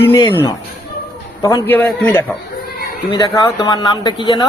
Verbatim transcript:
দিনের নয়, তখন কি হবে? তুমি দেখাও, তুমি দেখাও তোমার নামটা কি যেন?